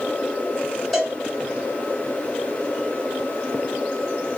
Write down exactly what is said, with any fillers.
(no speech)